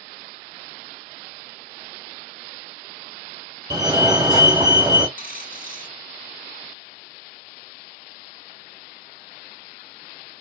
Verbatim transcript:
(no speech)